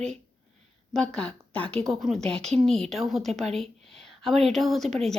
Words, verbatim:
বা তাকে কখনো দেখেননি, এটাও হতে পারে। আবার এটাও হতে পারে